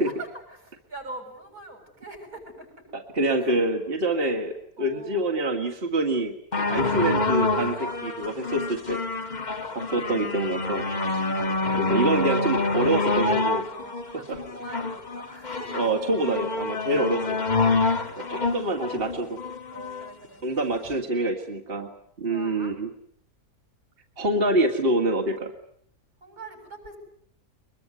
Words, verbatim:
야, 너 무슨 거예요? 어떡해. 그냥 그 예전에 은지원이랑 이수근이 아이스맨트 간 새끼 그거 했었을 때 봤었던 기억나서 이건 그냥 좀 어려웠었던 거고 어 초보다요. 아마 제일 어려웠어요. 조금만 다시 낮춰도 정답 맞추는 재미가 있으니까. 음 헝가리의 수도는 어딜까요? 헝가리 부다페스트.